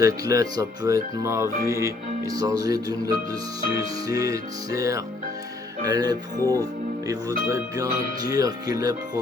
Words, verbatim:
Cette lettre, ça peut être ma vie. Il s'agit d'une lettre de suicide, certes. Elle est pro. Il voudrait bien dire qu'il est pro.